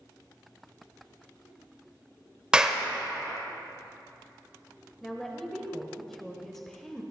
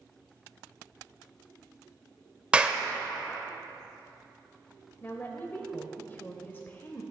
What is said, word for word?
Now let me record the curious pen.